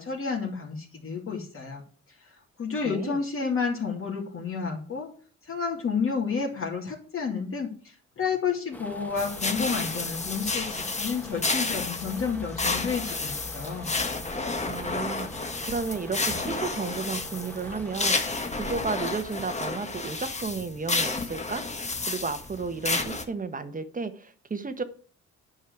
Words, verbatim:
처리하는 방식이 늘고 있어요. 구조 요청 그래. 시에만 정보를 공유하고 상황 종료 후에 바로 삭제하는 등 프라이버시 보호와 공공 안전을 동시에 지키는 절충점이 점점 더 중요해지고 있어. 음, 그러면 이렇게 최소 정보만 공유를 하면 구조가 늦어진다거나 또 오작동의 위험이 없을까? 그리고 앞으로 이런 시스템을 만들 때 기술적